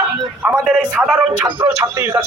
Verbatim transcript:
আমাদের এই সাধারণ ছাত্র ছাত্রীর কাছে